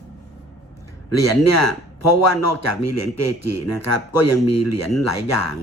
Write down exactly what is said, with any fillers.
เหรียญเนี่ยเพราะว่านอกจากมีเหรียญเกจินะครับก็ยังมีเหรียญหลายอย่าง